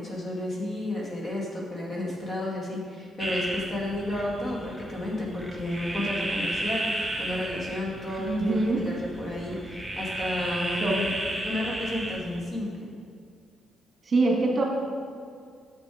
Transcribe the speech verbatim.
eso solo es ir, hacer esto, poner registrados y así, pero es que está ligado a todo prácticamente, porque un contrato comercial, una relación, todo tiene que Ujú. ligarse por ahí, hasta una representación simple. Sí, es que todo